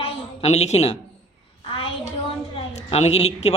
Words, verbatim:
আমি লিখি না। আমি কি লিখতে